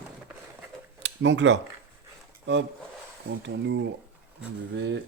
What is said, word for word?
Donc là, hop, quand on ouvre, vous devez...